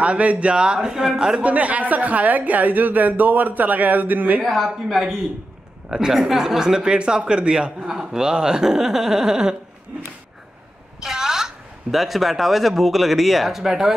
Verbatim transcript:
अबे जा, अरे तूने ऐसा खाया क्या जो दो बार चला गया दिन में? हाथ की मैगी। अच्छा, उस, उसने पेट साफ कर दिया। वाह। क्या? दक्ष बैठा हुआ है, भूख लग रही है। दक्ष बैठा हुआ